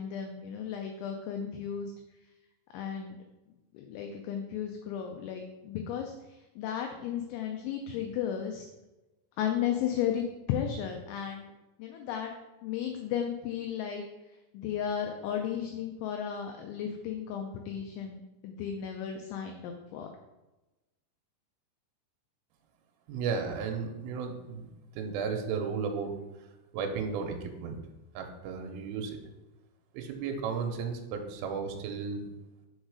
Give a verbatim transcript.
them, you know, like a confused and like a confused crow, like because that instantly triggers unnecessary pressure, and you know that makes them feel like they are auditioning for a lifting competition they never signed up for. Yeah, and you know, then there is the rule about wiping down equipment after you use it, which should be a common sense, but somehow still